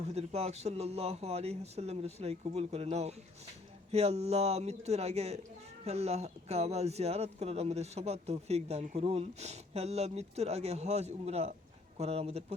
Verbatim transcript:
হুজুর পাক সাল্লাল্লাহু আলাইহি ওয়াসাল্লাম রাসূলাই কবুল করে নাও। হে আল্লাহ, মৃত্যুর আগে হে আল্লাহ কাবা জিয়ারত করার আমাদের সবার তৌফিক দান করুন। হে আল্লাহ, মৃত্যুর আগে হজ উমরা করার আমাদের